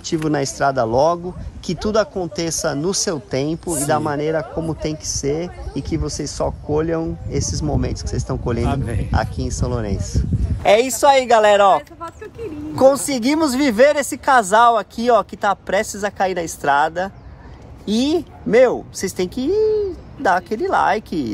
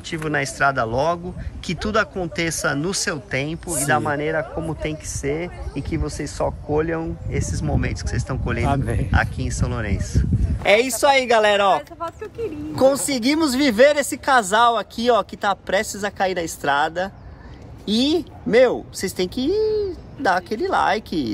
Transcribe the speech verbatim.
Ativo na estrada logo, que tudo aconteça no seu tempo. Sim. E da maneira como tem que ser, e que vocês só colham esses momentos que vocês estão colhendo. Amém. Aqui em São Lourenço. É isso aí, galera, ó. Conseguimos viver esse casal aqui, ó, que tá prestes a cair na estrada. E, meu, vocês têm que dar aquele like,